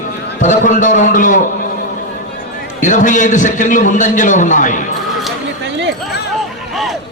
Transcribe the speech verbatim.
పదకొండో రౌండ్లో ఇరవై ఐదు సెకండ్లు ముందంజలో ఉన్నాయి.